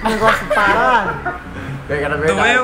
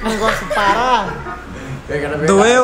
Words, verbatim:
Mengko separan. Duwe